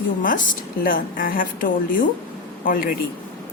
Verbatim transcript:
You must learn. I have told you already.